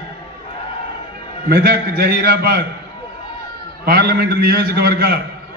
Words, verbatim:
Medak Zaheerabad parliament నియోజకవర్గ